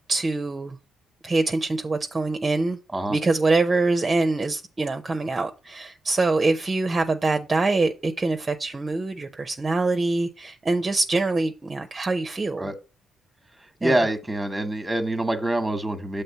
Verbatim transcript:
to pay attention to what's going in Uh-huh. because whatever's in is, you know, coming out. So if you have a bad diet, it can affect your mood, your personality, and just generally, you know, like, how you feel. Right. Yeah, Yeah. it can, and the and, you know, my grandma was the one who made